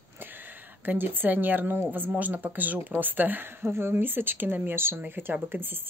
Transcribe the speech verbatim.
Кондиционер, ну, возможно, покажу просто в мисочке намешанный, хотя бы консистенцию.